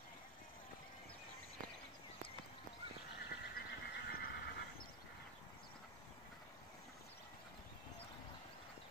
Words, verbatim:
(no speech)